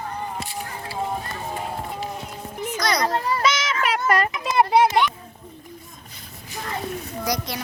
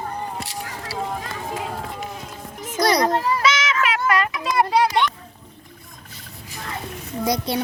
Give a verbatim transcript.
দেখেন